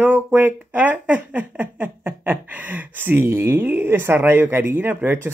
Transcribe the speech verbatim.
So quick. Sí, esa radio Karina, aprovecho